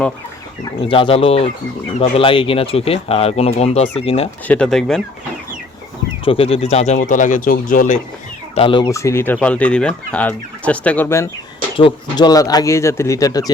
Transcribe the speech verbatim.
জাঁজালোভাবে লাগে কিনা চোখে আর কোনো গন্ধ আছে কিনা সেটা দেখবেন। চোখে যদি জাঁজের মতো লাগে, চোখ জ্বলে, তাহলে অবশ্যই লিটার পাল্টে দিবেন। আর চেষ্টা করবেন চোখ জ্বলার আগেই যাতে লিটারটা